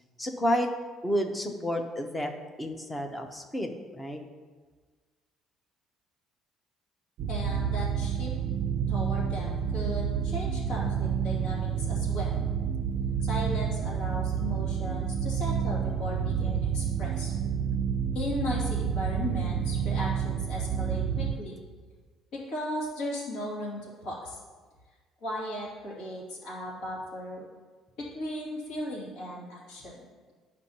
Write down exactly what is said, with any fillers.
So quiet would support depth instead of speed, right? And that shift toward depth could change conflict dynamics as well. Silence allows emotions to settle before being expressed. In noisy environments, reactions escalate quickly because there's no room to pause. Quiet creates a buffer between feeling and action.